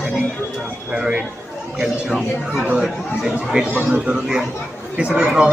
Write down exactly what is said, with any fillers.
आणि thyroid, calcium, sugar, त्यांची weight बघणं जरुरी आहे. हे सगळे प्रॉब्लेम